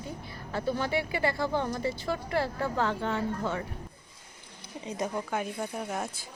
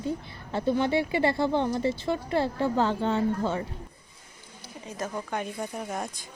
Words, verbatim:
থাকি। আর তোমাদেরকে দেখাবো আমাদের ছোট্ট একটা বাগান ঘর। এই দেখো কারি পাতার গাছ।